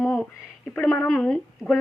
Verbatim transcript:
ఇప్పుడు మనం గుల్ల